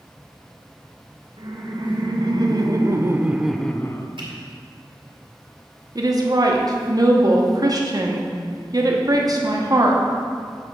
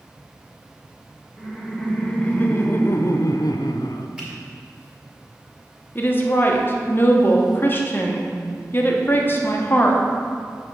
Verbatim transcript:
It is right, noble, Christian, yet it breaks my heart.